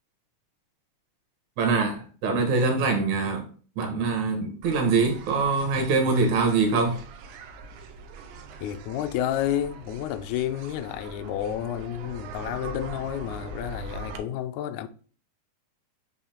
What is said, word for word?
Bạn à, dạo này thời gian rảnh à, bạn à, thích làm gì? Có hay chơi môn thể thao gì không? Thì cũng có chơi, cũng có tập gym với lại chạy bộ tào lao linh tinh thôi, mà thực ra là dạo này cũng không có đam